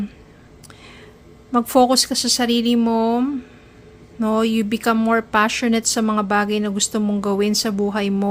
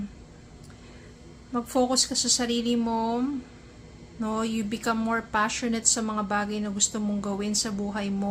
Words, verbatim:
mag-focus ka sa sarili mo, no? You become more passionate sa mga bagay na gusto mong gawin sa buhay mo.